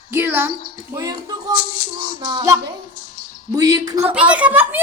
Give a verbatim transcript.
Gir lan. Bıyıklı komşu. Ne Bıyıklı. Kapıyı da kapatmıyor.